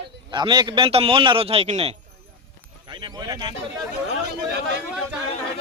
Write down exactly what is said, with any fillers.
અમે એક બેન તમે મોના રોજ હાઈક ને